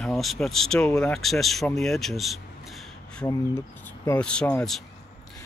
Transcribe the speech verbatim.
house, but still with access from the edges, from both sides.